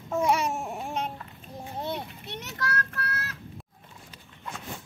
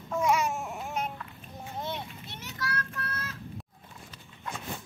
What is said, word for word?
Ini kakak.